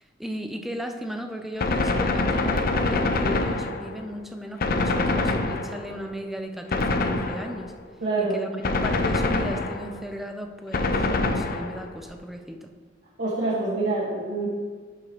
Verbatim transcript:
Y, y qué lástima, ¿no? Porque yo pienso que ellos viven mucho menos que nosotros. Échale una media de catorce a quince años. Y que la Claro. mayor parte de su vida estén encerrados, pues no sé, me da cosa, pobrecito. Ostras, pues mira, mm,